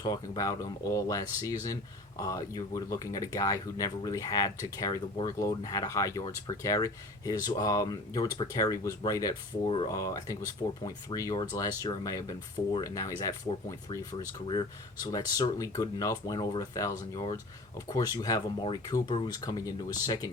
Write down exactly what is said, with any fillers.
talking about him all last season. Uh, you were looking at a guy who never really had to carry the workload and had a high yards per carry. His um, yards per carry was right at four, uh, I think it was four point three yards last year. It may have been four, and now he's at four point three for his career. So that's certainly good enough, went over one thousand yards. Of course, you have Amari Cooper, who's coming into his second